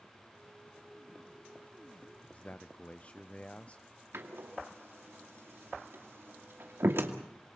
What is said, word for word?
Is that a glacier, they ask?